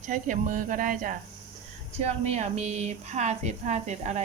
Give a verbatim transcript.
ใช้เข็มมือก็ได้จ้ะเชือกเนี่ยมีผ้าเศษผ้าเศษอะไร